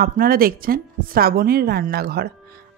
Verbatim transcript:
আপনারা দেখছেন শ্রাবণীর রান্নাঘর।